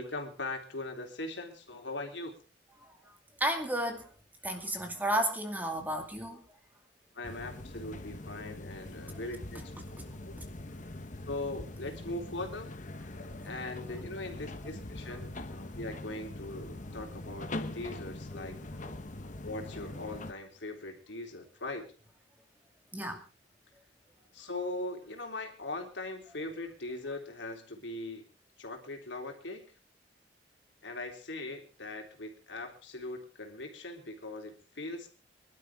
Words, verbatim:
Welcome back to another session. So, how are you? I'm good. Thank you so much for asking. How about you? I'm absolutely fine and uh, very thanks for asking. So, let's move further. And uh, you know, in this discussion, we are going to talk about desserts like what's your all-time favorite dessert, right? Yeah. So, you know, my all-time favorite dessert has to be chocolate lava cake. And I say that with absolute conviction because it feels